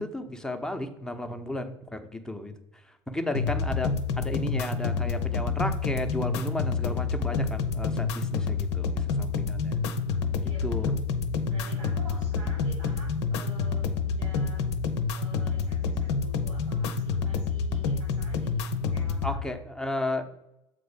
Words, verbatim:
itu tuh bisa balik enam delapan bulan kayak gitu loh itu. Mungkin dari kan ada ada ininya, ada kayak penyewaan raket, jual minuman dan segala macam, banyak kan uh, side bisnisnya gitu, bisa sampingannya gitu. Oke, okay, uh,